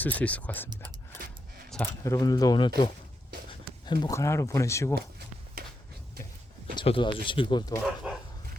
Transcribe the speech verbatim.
쓸 수 있을 것 같습니다. 자, 여러분들도 오늘 또 행복한 하루 보내시고, 네, 저도 아주 즐거운 또